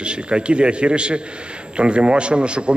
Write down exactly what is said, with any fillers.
Η κακή διαχείριση των δημόσιων νοσοκομείων.